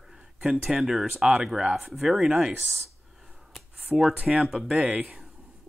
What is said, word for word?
Contenders autograph. Very nice. For Tampa Bay.